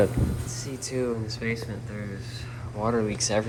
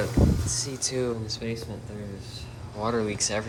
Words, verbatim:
Let's see too, in this basement there's water leaks everywhere.